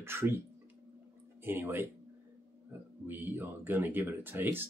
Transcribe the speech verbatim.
treat. Anyway, uh, we are going to give it a taste.